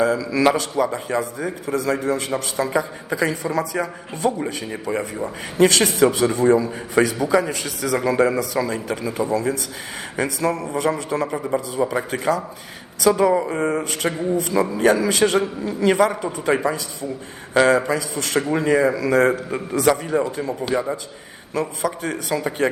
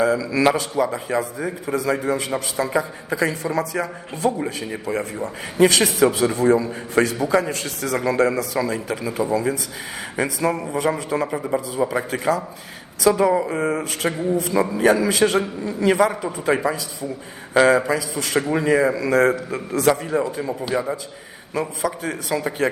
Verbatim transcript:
na rozkładach jazdy, które znajdują się na przystankach, taka informacja w ogóle się nie pojawiła. Nie wszyscy obserwują Facebooka, nie wszyscy zaglądają na stronę internetową, więc, więc no, uważam, że to naprawdę bardzo zła praktyka. Co do y, szczegółów, no, ja myślę, że nie warto tutaj Państwu, e, Państwu szczególnie e, za wiele o tym opowiadać. No, fakty są takie, jak